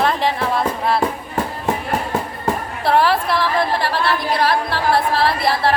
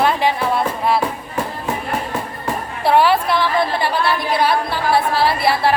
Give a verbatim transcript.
dan awal surat. Terus kalau menurut pendapat ahli qiraat, enam basmalah di antara